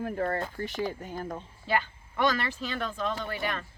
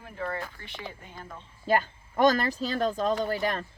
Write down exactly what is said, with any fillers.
Door, I appreciate the handle. Yeah. Oh, and there's handles all the way down.